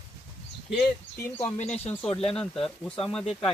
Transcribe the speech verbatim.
हे तीन कॉम्बिनेशन सोडल्यानंतर ऊसामध्ये काय